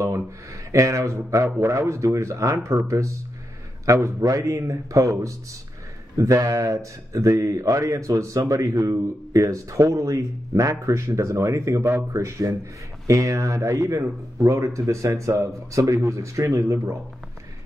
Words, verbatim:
alone. And I was uh, what I was doing is on purpose, I was writing posts that the audience was somebody who is totally not Christian, doesn't know anything about Christian, and I even wrote it to the sense of somebody who was extremely liberal.